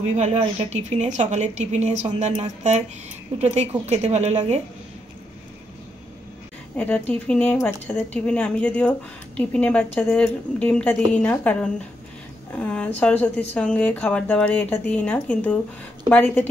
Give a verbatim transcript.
খুবই ভালো। আর এটা টিফিনে, সকালের টিফিনে, সন্ধ্যার নাস্তায় দুটোতেই খুব খেতে ভালো লাগে। এটা টিফিনে, বাচ্চাদের টিফিনে। আমি যদিও টিফিনে বাচ্চাদের ডিমটা দিই না, কারণ সরস্বতীর সঙ্গে খাবার দাবারে এটা দিই না, কিন্তু বাড়িতে